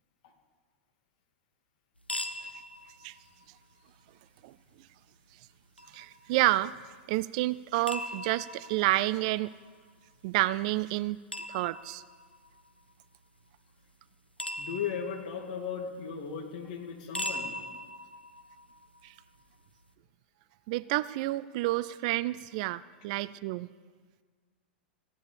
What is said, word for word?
Yeah, instead of just lying and drowning in thoughts. Do you ever talk about your overthinking with someone? With a few close friends, yeah, like you.